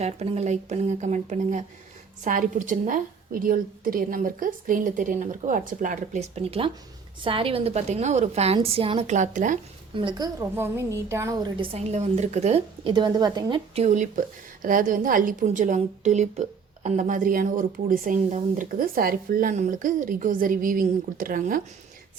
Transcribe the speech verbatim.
Share பண்ணுங்கள், like பண்ணுங்கள், comment பண்ணுங்கள். சாரீ பிடிச்சிருந்தா வீடியோவில் தெரிய நம்பருக்கு, ஸ்க்ரீனில் தெரிய நம்பருக்கு வாட்ஸ்அப்பில் ஆர்டர் ப்ளேஸ் பண்ணிக்கலாம். சாரீ வந்து பார்த்திங்கன்னா ஒரு ஃபேன்சியான கிளாத்தில் நம்மளுக்கு ரொம்பவுமே நீட்டான ஒரு டிசைனில் வந்துருக்குது. இது வந்து பார்த்திங்கன்னா டியூலிப்பு, அதாவது வந்து அல்லிப்பூன்னு சொல்லுவாங்க, டியூலிப்பு அந்த மாதிரியான ஒரு பூ டிசைன் தான் வந்துருக்குது. சாரீ ஃபுல்லாக நம்மளுக்கு ரிகோசரி வீவிங் கொடுத்துட்றாங்க.